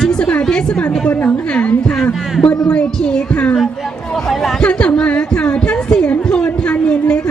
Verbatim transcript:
ที่สภาเทศบาลตำบลหนองหานค่ะบนเวทีค่ะท่านต่อมาค่ะท่านเสียนพลธานินทร์เลยค่ะ